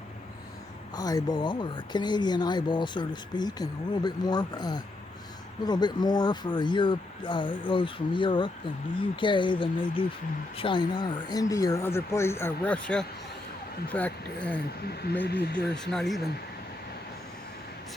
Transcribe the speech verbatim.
eyeball, or a Canadian eyeball, so to speak, and a little bit more, uh, a little bit more for Europe, uh, those from Europe and the U K than they do from China or India or other places, uh, Russia. In fact, uh, maybe there's not even